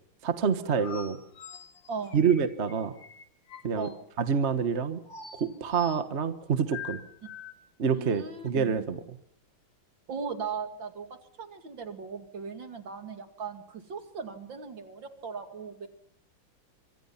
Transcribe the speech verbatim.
사천 스타일로 어. 기름에다가 그냥 어. 다진 마늘이랑 고, 파랑 고수 조금 이렇게 두 개를 해서 먹어. 오, 나, 나 너가 추천해준 대로 먹어볼게. 왜냐면 나는 약간 그 소스 만드는 게 어렵더라고.